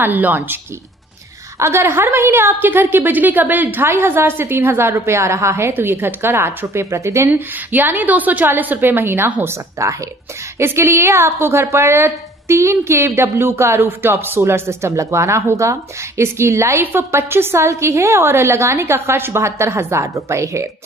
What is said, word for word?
Launch की। अगर हर महीने आपके घर की बिजली का बिल ढाई हजार से तीन हजार रुपए आ रहा है तो ये घटकर आठ रुपए प्रतिदिन यानी दो सौ चालीस रुपए महीना हो सकता है। इसके लिए आपको घर पर तीन केडब्ल्यू का रूफटॉप सोलर सिस्टम लगवाना होगा। इसकी लाइफ पच्चीस साल की है और लगाने का खर्च बहत्तर हजार रुपए है।